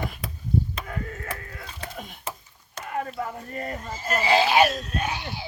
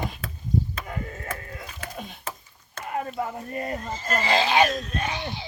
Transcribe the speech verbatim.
আরে বাবা রে